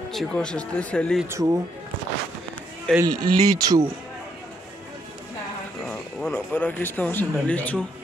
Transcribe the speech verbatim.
Chicos, este es el Lichu. El Lichu. Ah, bueno, pero aquí estamos en el Lichu.